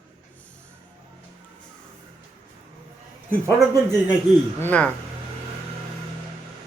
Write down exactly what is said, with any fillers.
কি ফটো তুলছিস নাকি? না।